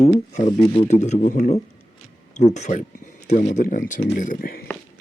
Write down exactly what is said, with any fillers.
Two আর B প্রতিদৈর্ঘ্য হলো root five, তে আমাদের অ্যান্সার মিলে যাবে।